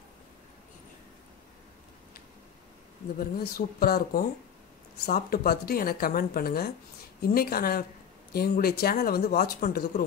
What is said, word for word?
இது பாருங்க சூப்பராக இருக்கும். சாப்பிட்டு பார்த்துட்டு எனக்கு கமெண்ட் பண்ணுங்கள். இன்றைக்கான எங்களுடைய சேனலை வந்து வாட்ச் பண்ணுறதுக்கு